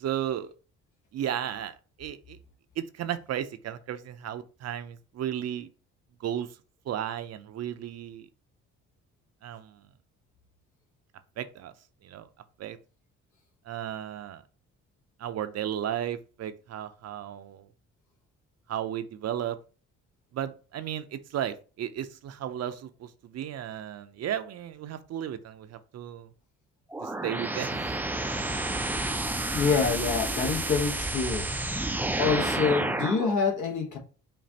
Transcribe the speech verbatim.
So yeah, it, it, it's kind of crazy, kind of crazy how time is really goes fly and really um affect us. You know, affect uh our daily life, affect how how how we develop. But I mean, it's life. It, it's how life's supposed to be, and yeah, we we have to live it, and we have to to stay with them. Yeah, yeah, that is very true. Also, do you had any